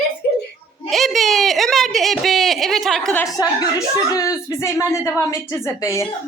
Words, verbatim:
Ebe. Ömer de ebe. Evet arkadaşlar görüşürüz. Biz Eymen'le devam edeceğiz ebeye.